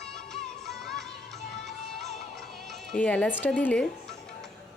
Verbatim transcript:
এই এলাচটা দিলে